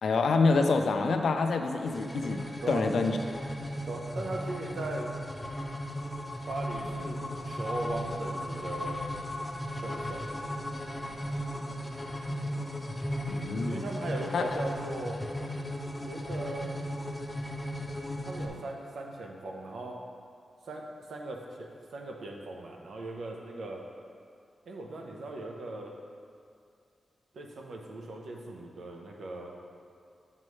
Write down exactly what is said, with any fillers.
哎呦，啊他没有在受伤啊，那巴塞不是一直一直断来断去。对啊，但他今年在巴黎是球王等级的球员，因为他们还有一个叫做那个，他们有三三前锋，然后三三个前三个边锋啦，然后有一个那个，哎，我不知道你知道有一个被称为足球界字母哥那个